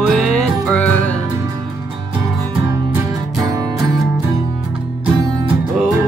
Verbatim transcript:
with friends.